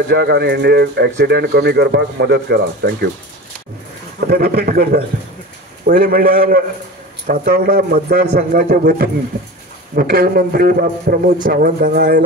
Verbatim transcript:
आणि ॲक्सिडेंट कमी करपाक मदत करा. थँक्यू. आता रिपीट करतात. पहिले म्हणल्यार पातोर्डा मतदारसंघाचे वतीन मुखेलमंत्री बाब प्रमोद सावंत हांगा आयला.